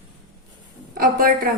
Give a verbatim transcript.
upper trunk.